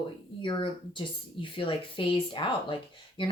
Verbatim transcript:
you're just, you feel like phased out. Like you're